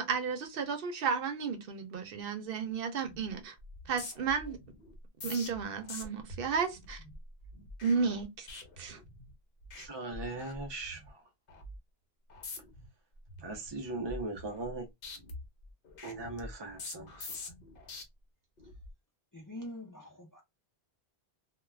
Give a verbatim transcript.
علیرضا ستاتون شهروند نمیتونید باشید، یعنی ذهنیتم اینه. پس من اینجا من هم مافیا هست. نیکست. چالش هستی جون نمیخواه میدم به فرزان. ببین خب